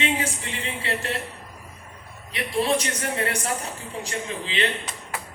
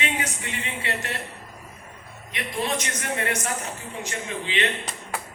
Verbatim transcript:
Seeing is believing कहते हैं। ये दोनों चीजें मेरे साथ एक्यूपंक्चर में हुई है।